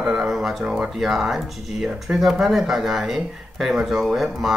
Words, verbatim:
ဒါပဲမှာကျွန်တော်တို့ဒီ I G G က trigger ဖမ်းတဲ့ခါကျရင်အဲ့ဒီမှာကျွန်တော်ရဲ့